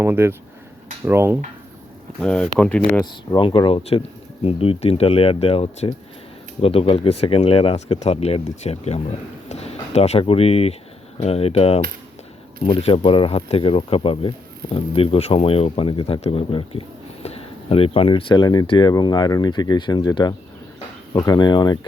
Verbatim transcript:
আমাদের রং কন্টিনিউয়াস রং করা হচ্ছে, দুই তিনটা লেয়ার দেওয়া হচ্ছে। গতকালকে সেকেন্ড লেয়ার, আজকে থার্ড লেয়ার দিচ্ছি আর কি আমরা। তো আশা করি এটা মরিচা পড়ার হাত থেকে রক্ষা পাবে, দীর্ঘ সময়ও পানিতে থাকতে পারবে আর কি। আর এই পানির স্যালিনিটি এবং আয়রনিফিকেশন যেটা, ওখানে অনেক